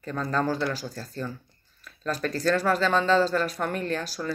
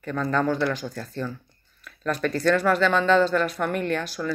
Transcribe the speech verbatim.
que mandamos de la asociación. Las peticiones más demandadas de las familias suelen